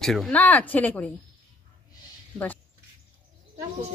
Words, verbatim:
ছিল না ছেলে করে বাস